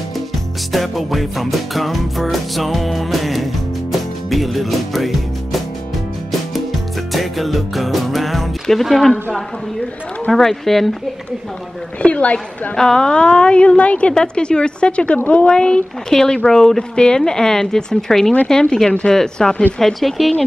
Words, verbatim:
Step away from the comfort zone and be a little brave. So take a look around. Give it to him. All right, Finn. It is no longer. He likes them. Oh, you like it. That's because you were such a good boy. Kaylee rode Finn and did some training with him to get him to stop his head shaking.